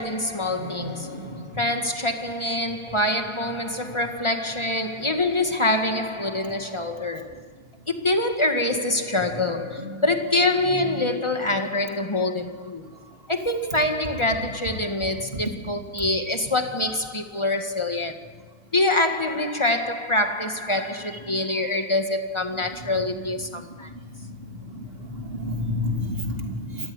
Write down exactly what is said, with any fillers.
in small things. Friends checking in, quiet moments of reflection, even just having a food and a shelter. It didn't erase the struggle, but it gave me a little anchor to hold into. I think finding gratitude amidst difficulty is what makes people resilient. Do you actively try to practice gratitude daily or does it come naturally to you sometimes?